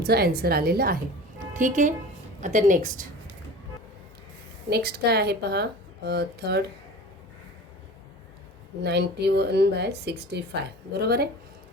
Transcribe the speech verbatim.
चं ॲन्सर आलेलं आहे. ठीक आहे. आता नेक्स्ट नेक्स्ट काय आहे पहा. Third ninety one by sixty five बरोबर आहे.